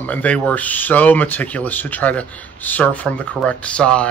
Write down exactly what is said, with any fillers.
and they were so meticulous to try to surf from the correct side.